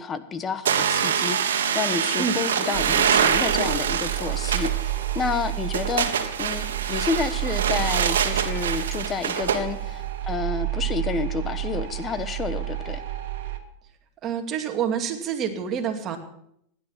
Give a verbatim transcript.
好比较好的契机，让你去恢复到以前的这样的一个作息。那你觉得，嗯，你现在是在就是住在一个跟呃不是一个人住吧，是有其他的舍友，对不对？呃，就是我们是自己独立的房，